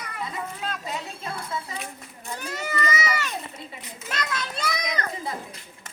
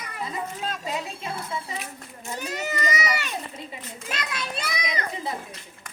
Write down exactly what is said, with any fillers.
पहले क्या होता था घर में चूल्हा जलाते थे लकड़ी कटने से, केरोसिन डालते थे।